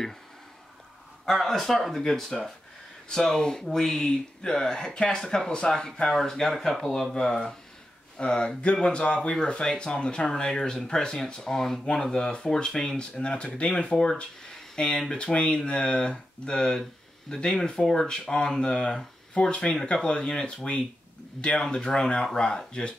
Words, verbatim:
Alright, let's start with the good stuff. So we uh, cast a couple of psychic powers, got a couple of uh, uh, good ones off. Weaver of Fates on the Terminators and Prescience on one of the Forge Fiends, and then I took a Demon Forge, and between the the the Demon Forge on the Forge Fiend and a couple other units, we downed the drone outright. Just